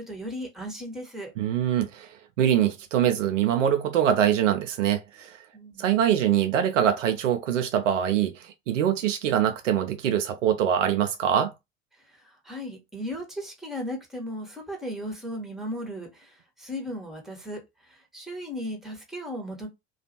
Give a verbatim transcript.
とより安心です。うーん、無理に引き止めず見守ることが大事なんですね。うん、災害時に誰かが体調を崩した場合、医療知識がなくてもできるサポートはありますか？はい、医療知識がなくてもそばで様子を見守る、水分を渡す、周囲に助けを求め